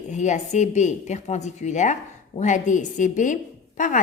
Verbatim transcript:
هي سي بي perpendiculaire وهذه سي بي parallèle.